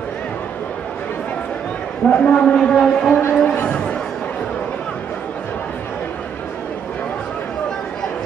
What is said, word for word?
Right now, my right owners.